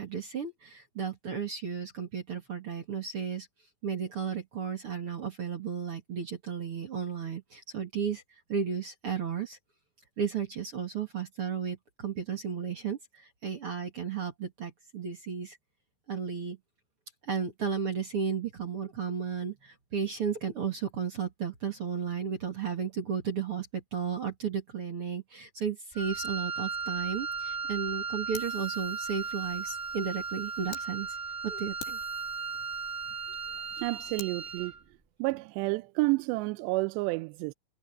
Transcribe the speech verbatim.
medicine. Doctors use computer for diagnosis. Medical records are now available like digitally online. So these reduce errors. Research is also faster with computer simulations. A I can help detect disease early and telemedicine become more common. Patients can also consult doctors online without having to go to the hospital or to the clinic. So it saves a lot of time and computers also save lives indirectly in that sense. What do you think? Absolutely. But health concerns also exist.